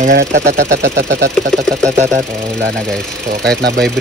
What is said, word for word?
Wala na guys. So kahit na vibrate